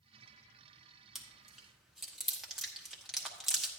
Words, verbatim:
(no speech)